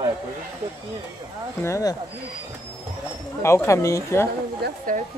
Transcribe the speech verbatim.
Ah, é coisa de pouquinho aí, ó. Nada. Olha o caminho aqui, ó.